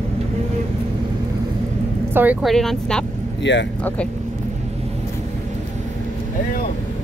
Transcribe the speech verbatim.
So recorded on Snap? Yeah. Okay. Hey,